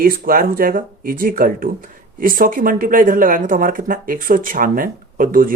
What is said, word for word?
ये स्क्वायर हो जाएगा इज इक्वल टू इस सौ की मल्टीप्लाई इधर लगाएंगे तो हमारा कितना एक सौ छियानवे और दो